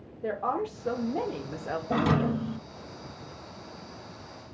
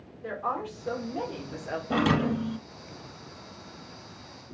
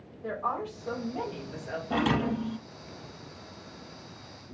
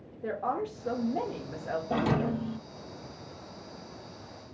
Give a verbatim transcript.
There are so many, Miss Elfrida.